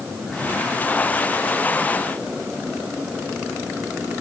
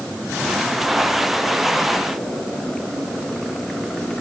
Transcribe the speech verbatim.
(no speech)